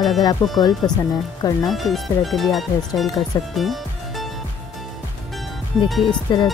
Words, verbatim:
और अगर आपको कर्ल पसंद है करना तो इस तरह के भी आप हेयर स्टाइल कर सकती हैं। देखिए इस तरह